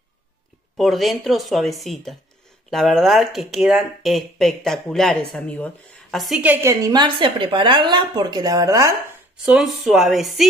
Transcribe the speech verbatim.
por dentro suavecitas. La verdad que quedan espectaculares, amigos. Así que hay que animarse a prepararlas porque la verdad son suavecitas.